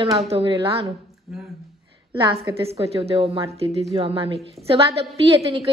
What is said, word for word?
Altă la anul? Da. Las că te scot eu de o martie de ziua mamei. Să vadă prietenii că